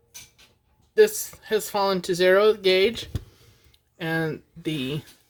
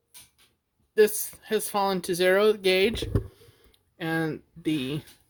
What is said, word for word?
this has fallen to zero gauge, and the